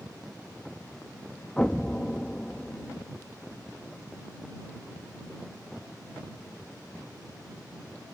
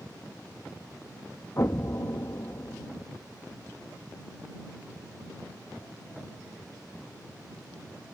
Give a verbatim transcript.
(no speech)